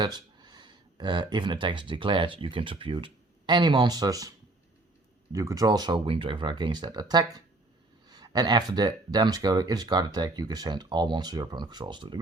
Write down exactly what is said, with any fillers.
Uh, if an attack is declared, you can tribute any monsters. You control, so Winged Draver against that attack. And after the damage scaling, if it's a card attack, you can send all monsters your opponent controls to the